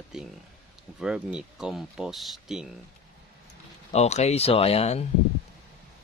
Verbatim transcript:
vermicomposting. Okay, so ayan.